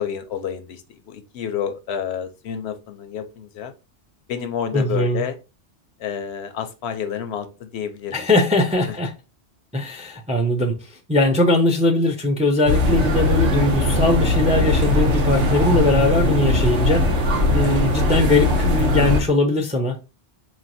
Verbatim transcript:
olayı olayında, işte, bu iki euro eee, suyun lafını yapınca benim Hı orada, hı. böyle, eee, asfalyalarım alttı diyebilirim. Anladım. Yani, çok anlaşılabilir çünkü özellikle bir de böyle duygusal bir şeyler yaşadığın bir partnerinle beraber bunu yaşayınca, eee, cidden garip gelmiş olabilir sana.